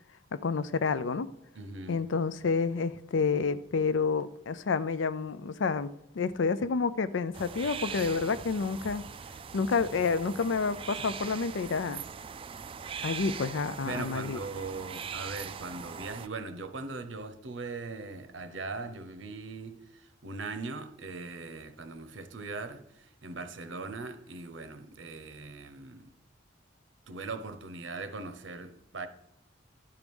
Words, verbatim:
a conocer algo, ¿no? Ujú. Entonces, este, pero, o sea, me llamó, o sea, estoy así como que pensativa porque de verdad que nunca, nunca, eh, nunca me había pasado por la mente ir a, allí, pues, a, a- a Bueno, Madrid. cuando, a ver, cuando viaje, bueno, yo cuando yo estuve allá, yo viví un año eh, cuando me fui a estudiar en Barcelona y bueno, eh, tuve la oportunidad de conocer